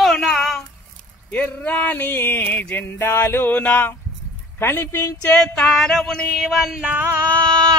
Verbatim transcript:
ఎర్రాని జెండాలోన కనిపించే తారవు నీవన్నా